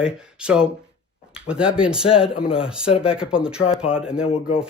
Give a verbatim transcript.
Okay, so with that being said, I'm going to set it back up on the tripod and then we'll go